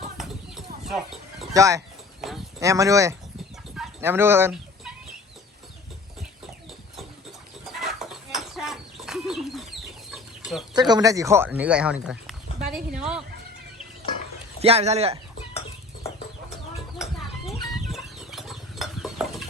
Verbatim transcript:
จอยแอมมาด้วยแอมมาด้วยกันจะก็ไม่ได้สีขอดนี่เลยเท่านี้กันบ้าดิพี่น้องพี่อ่านไปซะเลย